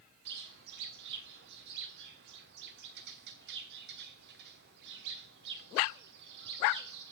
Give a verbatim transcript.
(no speech)